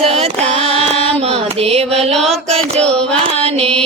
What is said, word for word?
ધામ દેવલોક જોવાને